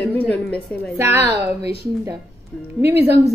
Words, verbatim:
Mimi ndo nimesema hivi. Sawa, umeshinda. Mimi zangu